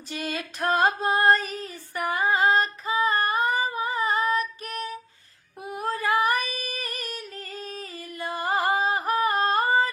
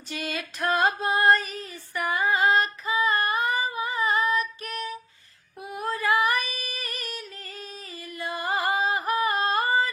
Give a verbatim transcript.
जेठा बैसाखवा के पुराई